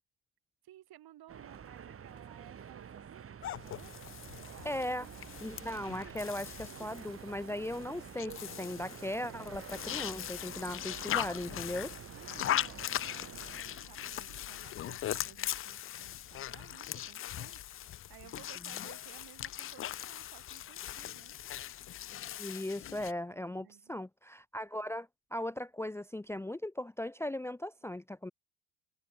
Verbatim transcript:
Sim, você mandou uma, mas aquela lá é pra criança? É, não, aquela eu acho que é só adulto, mas aí eu não sei se tem daquela pra criança, aí tem que dar uma pesquisada, entendeu? Não, tá bem, tá bem. Mas assim, é adulta, entendeu? Aí eu vou deixar de ter a mesma composição, só que infantil, né? Isso é, é uma Aí, opção. Agora, a outra coisa, assim, que é muito importante é a alimentação. Ele tá